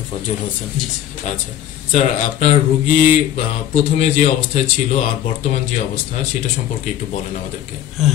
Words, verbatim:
ফজল হোসেন। আচ্ছা স্যার, আপনার রোগী প্রথমে যে অবস্থায় ছিল আর বর্তমান যে অবস্থা সেটা সম্পর্কে একটু বলেন আমাদেরকে।